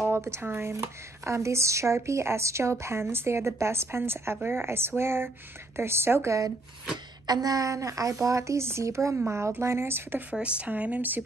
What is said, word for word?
all the time. Um, these Sharpie S-Gel pens, they are the best pens ever, I swear. They're so good. And then I bought these Zebra mild liners for the first time. I'm super